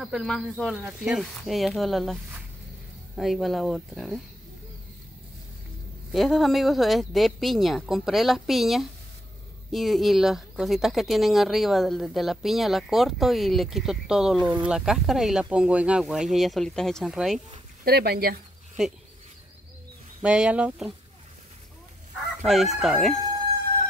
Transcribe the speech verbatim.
Permanece sola en la tierra. Sí, ella sola la... Ahí va la otra, ¿ves? Y estos, amigos, es de piña. Compré las piñas y, y las cositas que tienen arriba de, de la piña la corto y le quito todo lo, la cáscara y la pongo en agua. Y ellas solitas echan raíz. Trepan ya. Sí. Vaya ya la otra. Ahí está, ¿ves?